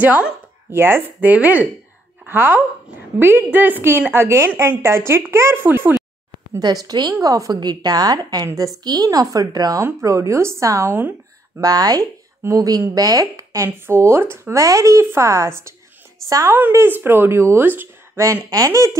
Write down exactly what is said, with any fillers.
Jump? Yes, they will. How? Beat the skin again and touch it carefully. The string of a guitar and the skin of a drum produce sound by moving back and forth very fast. Sound is produced when anything